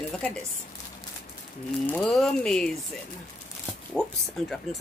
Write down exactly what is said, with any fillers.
Look at this. Amazing. Whoops, I'm dropping